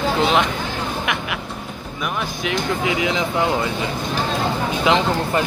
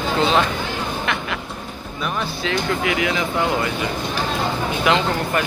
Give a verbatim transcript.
Não achei o que eu queria nessa loja. Então, como eu falei,